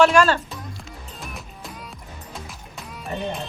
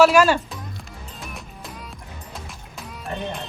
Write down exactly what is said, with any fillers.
ना.